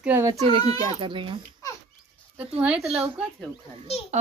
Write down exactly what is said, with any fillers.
के बच्चे देखिए क्या कर रही हैं। तो तुम्हारे तो लौका थे खाली।